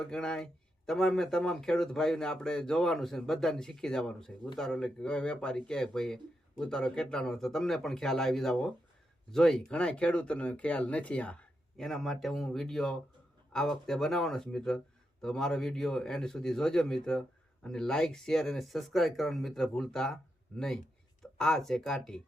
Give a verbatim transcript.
ગણાય તમામે તમામ ખેડૂત ભાઈઓને આપણે જોવાનું છે, બધાને શીખી જવાનું છે. ઉતારો એટલે વેપારી કહે ભાઈ ઉતારો કેટલાનો, તો તમને પણ ખ્યાલ આવી જાવો જોઈ. ઘણા ખેડૂતોને ખ્યાલ નથી આ, એના માટે હું વિડીયો આ વખતે બનાવવાનો છું મિત્ર. તો મારો વિડીયો એન્ડ સુધી જોજો મિત્ર, અને લાઇક શેર અને સબસ્ક્રાઈબ કરવાનું મિત્ર ભૂલતા નહીં. તો આ છે કાટી.